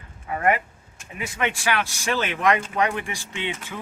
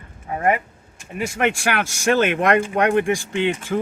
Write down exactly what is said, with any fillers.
All right, and this might sound silly. Why, why would this be a two